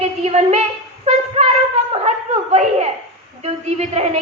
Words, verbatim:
जीवन में संस्कारों का महत्व वही है जो जीवित रहने